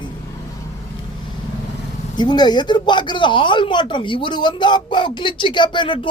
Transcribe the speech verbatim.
இவங்க எதிர்பார்க்கறது ஆள் மாற்றம். இவரு வந்தா கிழிச்சு கேப்பேன்